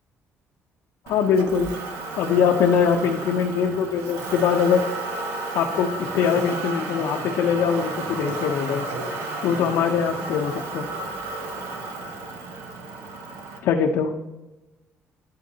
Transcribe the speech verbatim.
हाँ बिल्कुल। अभी आप है ना यहाँ पे इंक्रीमेंट देख लो पहले, उसके बाद अगर आपको कितने ज़्यादा इंक्रीमेंट है वहाँ पे चले जाओ तो फिर ऐसे होगा। वो तो हमारे यहाँ पे हो सकता है। क्या कहते हो?